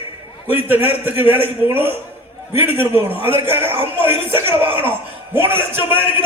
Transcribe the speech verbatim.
குறித்த நேரத்துக்கு வேலைக்கு போகணும், வீடு திரும்பணும். அதற்காக அம்மா இருசக்கர வாகனம் மூணு லட்சம் பேருக்கு